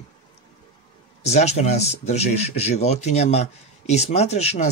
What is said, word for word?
Zašto nas držiš životinjama i smatraš nas